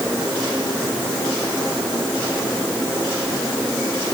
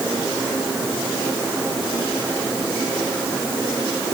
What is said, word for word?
(no speech)